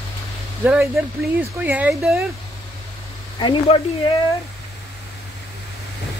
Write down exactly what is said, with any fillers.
जरा इधर प्लीज, कोई है इधर? Anybody here?